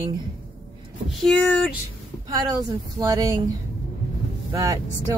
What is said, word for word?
Huge puddles and flooding, but still